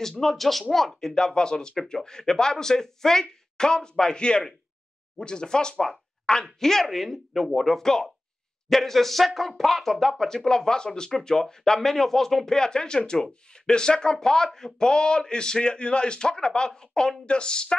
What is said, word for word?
is not just one in that verse of the scripture. The Bible says faith comes by hearing, which is the first part, and hearing the word of God. There is a second part of that particular verse of the scripture that many of us don't pay attention to. The second part, Paul is, you know, is talking about understanding.